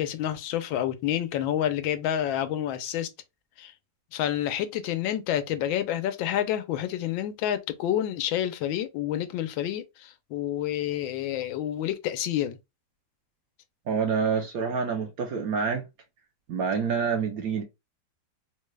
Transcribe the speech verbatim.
كسبنا واحد صفر او اتنين، كان هو اللي جايب بقى جون واسيست. فالحتة إن أنت تبقى جايب أهداف دي حاجة، وحتة إن أنت تكون شايل فريق ونجم الفريق و... وليك تأثير. هو انا الصراحه انا متفق معاك، مع ان انا مدريدي.